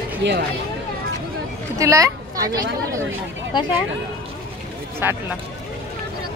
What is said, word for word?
कितीला आहे? कशा आहे? साठला.